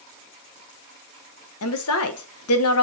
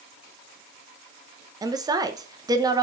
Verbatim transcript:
And besides, did not